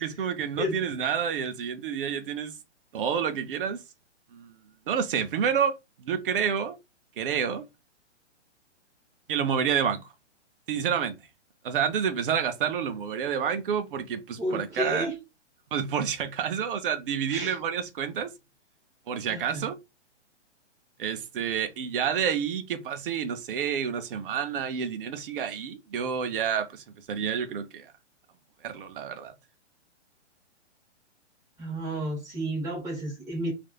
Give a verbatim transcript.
Que es como que no tienes nada y al siguiente día ya tienes todo lo que quieras. No lo sé. Primero, yo creo, creo, que lo movería de banco. Sinceramente. O sea, antes de empezar a gastarlo, lo movería de banco porque, pues, ¿Por, por acá, qué? pues, por si acaso, o sea, dividirlo en varias cuentas, por si acaso. Este, y ya de ahí que pase, no sé, una semana y el dinero siga ahí, yo ya, pues, empezaría, yo creo que a, a moverlo, la verdad. Oh, sí, no, pues es, es mi,